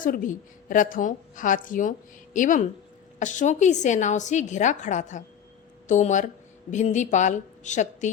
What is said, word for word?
असुर भी रथों, हाथियों एवं अश्वों की सेनाओं से घिरा खड़ा था। तोमर, भिंदीपाल, शक्ति